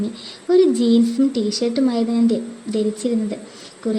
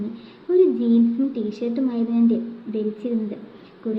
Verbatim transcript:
ഒരു ജീൻസും ടീഷർട്ടുമായിരുന്നു ഞാൻ ധരിച്ചിരുന്നത്. കുറേ